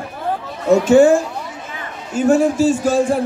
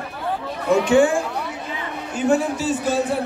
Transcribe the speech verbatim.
Okay? Even if these girls are